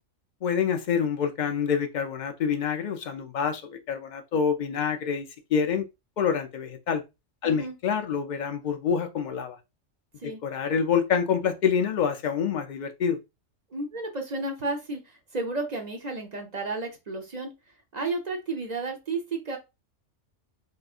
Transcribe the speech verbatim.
Pueden hacer un volcán de bicarbonato y vinagre usando un vaso, bicarbonato, vinagre y si quieren, colorante vegetal. Al Ujú, mezclarlo verán burbujas como lava. sí. Decorar el volcán con plastilina lo hace aún más divertido. Mm, Bueno, pues suena fácil. Seguro que a mi hija le encantará la explosión. ¿Hay otra actividad artística